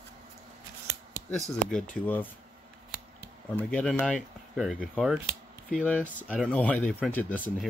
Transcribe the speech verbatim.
This is a good two of. Armageddonite, very good card. Felis, I don't know why they printed this in here.